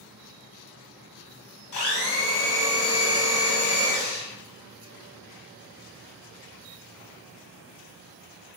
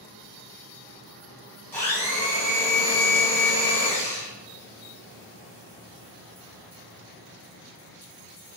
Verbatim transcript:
(no speech)